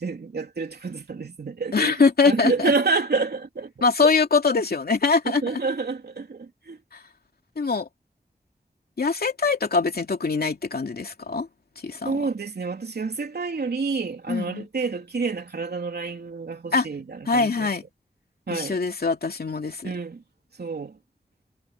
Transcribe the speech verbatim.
てやってるってことなんですね。まあそういうことでしょうね。でも、痩せたいとかは別に特にないって感じですか、ちいさんは。そうですね。私、痩せたいより、あの、あうん。る程度綺麗な体のラインが欲あ、しいみたいなはいはい。感じです。は一緒い。です。私もです。うん。そ